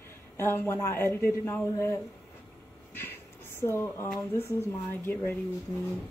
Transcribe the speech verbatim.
um, when I edited and all of that. So um, this is my get ready with me